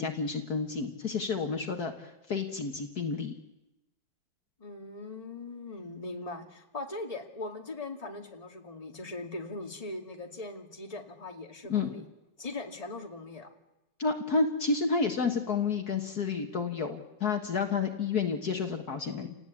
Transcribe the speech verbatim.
家庭医生跟进，这些是我们说的非紧急病例。嗯，明白。哇，这一点我们这边反正全都是公立，就是比如说你去那个见急诊的话也是公立，嗯、急诊全都是公立了。它它其实它也算是公立跟私立都有，它只要它的医院有接受这个保险而已。